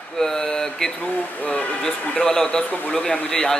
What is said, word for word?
के थ्रू जो स्कूटर वाला होता है उसको बोलो कि मुझे यहाँ